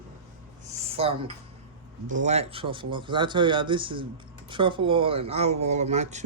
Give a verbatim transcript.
some black truffle oil, because I tell y'all this is truffle oil and olive oil are my two